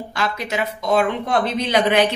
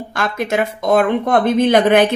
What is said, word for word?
आपकी तरफ और उनको अभी भी लग रहा है कि